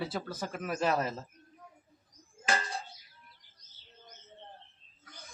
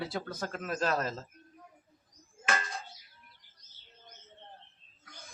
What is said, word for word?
चपला सकट न गारायला